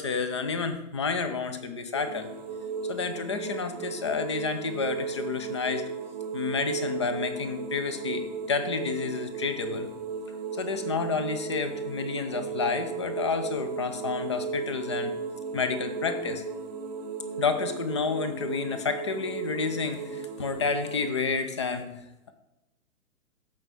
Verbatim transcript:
cirrhosis, and even minor wounds could be fatal. So the introduction of this, uh, these antibiotics revolutionized medicine by making previously deadly diseases treatable. So this not only saved millions of lives but also transformed hospitals and medical practice. Doctors could now intervene effectively, reducing mortality rates and